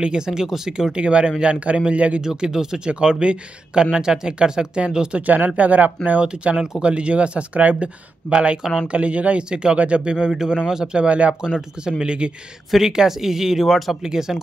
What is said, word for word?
Application की कुछ security के बारे में जानकारी मिल जाएगी, जो कि दोस्तों चेकआउट भी करना चाहते हैं कर सकते हैं। दोस्तों चैनल पे अगर आप नए हो तो चैनल को कर लीजिएगा सब्सक्राइब्ड, बेल आइकन ऑन कर लीजिएगा। इससे क्या होगा, जब भी मैं वीडियो बनाऊंगा सबसे पहले आपको नोटिफिकेशन मिलेगी। Free cash easy rewards application